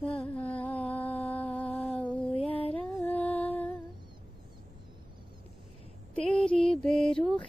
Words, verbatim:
आओ यारा तेरी बेरुखी